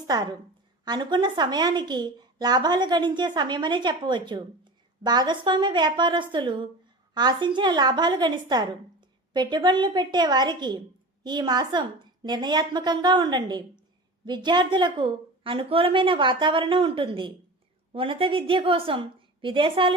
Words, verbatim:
చేస్తారు. అనుకున్న సమయానికి లాభాలు గడించే సమయమనే చెప్పవచ్చు. భాగస్వామ్య వ్యాపారస్తులు ఆశించిన లాభాలు గణిస్తారు. పెట్టుబడులు పెట్టే వారికి ఈ మాసం నిర్ణయాత్మకంగా ఉండండి. విద్యార్థులకు అనుకూలమైన వాతావరణం ఉంటుంది. ఉన్నత విద్య కోసం విదేశాలు